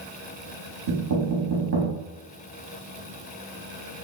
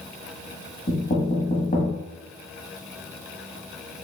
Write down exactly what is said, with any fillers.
(no speech)